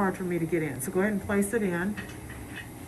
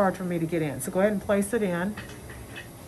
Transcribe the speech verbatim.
hard for me to get in. So go ahead and place it in.